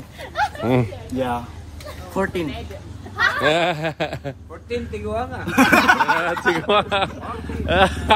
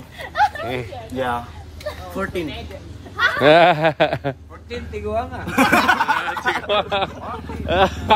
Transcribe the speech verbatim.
Hmm. Yeah. fourteen. fourteen, tigwa nga.